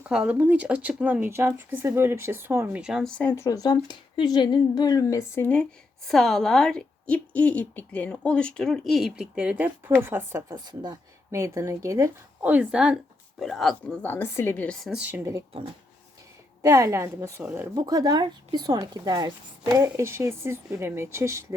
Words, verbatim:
kaldı. Bunu hiç açıklamayacağım. Çünkü size böyle bir şey sormayacağım. Sentrozom hücrenin bölünmesini sağlar. İp, iyi ipliklerini oluşturur. İyi iplikleri de profaz safhasında meydana gelir. O yüzden böyle aklınızdan da silebilirsiniz şimdilik bunu. Değerlendirme soruları bu kadar. Bir sonraki derste eşeğsiz üreme çeşitleri